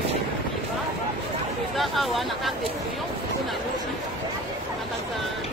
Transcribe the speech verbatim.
Awa na Arc de Triomphe, on a